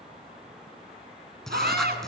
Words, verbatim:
(no speech)